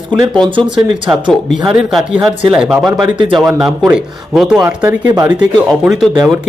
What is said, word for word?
স্কুলের পঞ্চম শ্রেণীর ছাত্র বিহারের কাটিহার জেলায় বাবার বাড়িতে যাওয়ার নাম করে গত আট তারিখে বাড়ি থেকে অপহৃত দেওরকে